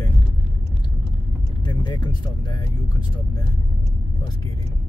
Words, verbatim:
Then they can stop there, you can stop there. First gearing.